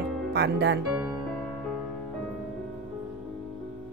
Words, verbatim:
pandan.